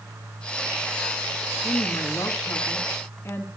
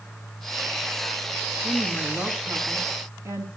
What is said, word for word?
in my log file and